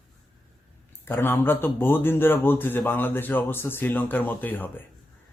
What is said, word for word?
কারণ আমরা তো বহুদিন ধরে বলছি যে বাংলাদেশের অবস্থা শ্রীলঙ্কার মতোই হবে।